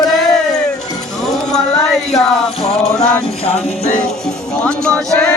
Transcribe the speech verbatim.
তোমার লাইগা পরাণ কান্দে মন বসে